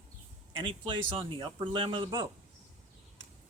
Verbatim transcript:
Any place on the upper limb of the boat.